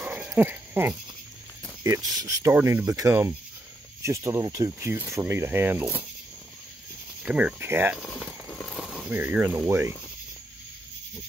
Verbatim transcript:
it's starting to become just a little too cute for me to handle. Come here, cat. Come here, you're in the way.